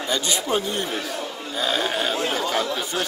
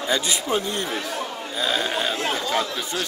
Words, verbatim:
é disponíveis é, no mercado. Pessoas